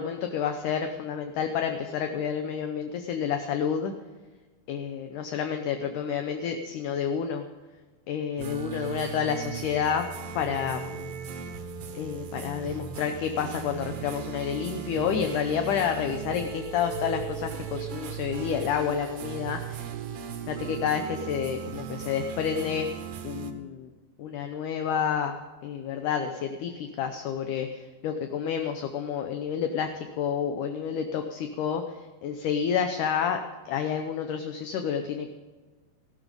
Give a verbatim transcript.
momento que va a ser fundamental para empezar a cuidar el medio ambiente es el de la salud, eh, no solamente del propio medio ambiente, sino de uno, eh, de uno, de una de toda la sociedad, para, eh, para demostrar qué pasa cuando respiramos un aire limpio y en realidad para revisar en qué estado están las cosas que consumimos hoy en día, el agua, la comida. Fíjate que cada vez que se, como que se desprende un, una nueva eh, verdad científica sobre lo que comemos o como el nivel de plástico o el nivel de tóxico, enseguida ya hay algún otro suceso que lo tiene